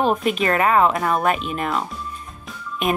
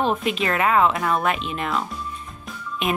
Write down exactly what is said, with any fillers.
I will figure it out and I'll let you know.